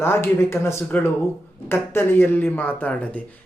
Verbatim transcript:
ತಾಗಿವೆ ಕನಸುಗಳು ಕತ್ತಲೆಯಲ್ಲಿ ಮಾತಾಡದೆ,